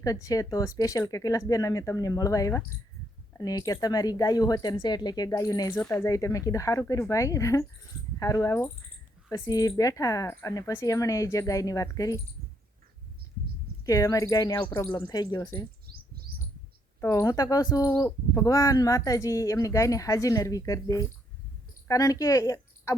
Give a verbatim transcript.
જ છે તો સ્પેશિયલ કે કૈલાસબેન અમે તમને મળવા આવ્યા અને કે તમારી ગાયું હોતે છે એટલે કે ગાયુંને જોતા જાય. તો મેં કીધું સારું કર્યું ભાઈ, સારું આવો. પછી બેઠા અને પછી એમણે એ જે ગાયની વાત કરી કે અમારી ગાયને આવો પ્રોબ્લેમ થઈ ગયો છે. તો હું તો કહું છું ભગવાન માતાજી એમની ગાયને હાજી નરવી કરી દે, કારણ કે